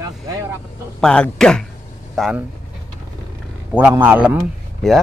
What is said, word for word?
Pagah tan pulang malam ya